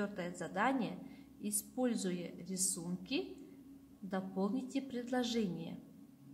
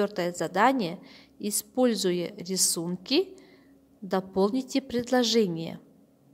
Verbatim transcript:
Четвертое задание. Используя рисунки, дополните предложение.